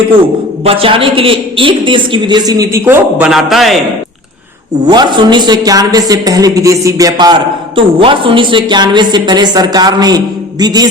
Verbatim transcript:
को बचाने के लिए एक देश की विदेशी नीति को बनाता है। वर्ष उन्नीस सौ इक्यानवे से पहले विदेशी व्यापार, तो वर्ष उन्नीस सौ इक्यानवे से पहले सरकार ने विदेशी